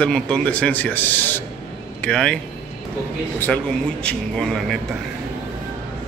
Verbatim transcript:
El montón de esencias que hay, pues algo muy chingón, la neta.